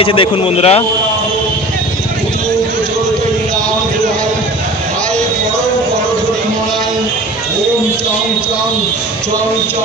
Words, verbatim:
দেখুন বন্ধুরা,